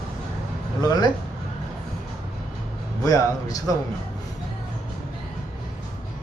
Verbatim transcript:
올라갈래? 뭐야, 우리 쳐다보면.